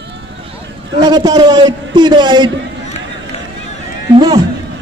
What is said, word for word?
लगातार वाइड, तीन वाइड। वाह